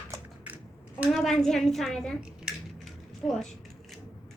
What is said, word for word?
Ona benzeyen bir tane de. Boş.